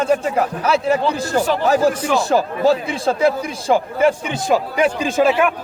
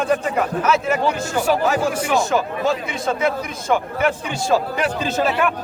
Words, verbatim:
হাজার টাকা বত্রিশশো বত্রিশশো বত্রিশশো তেত্রিশশো তেত্রিশশো তেত্রিশশো টাকা